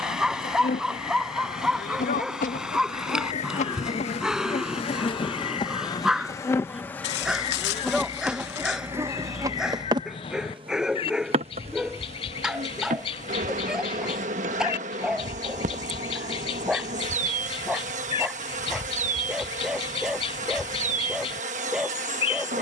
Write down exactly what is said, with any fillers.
(no speech)